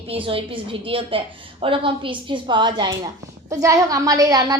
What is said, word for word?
Piece ওই piece ভিডিওতে ওরকম পিস পিস পাওয়া যায় না। তো যাই হোক, আমার এই রান্না